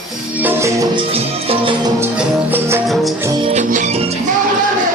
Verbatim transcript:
(no speech)